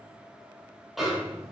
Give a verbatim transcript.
(no speech)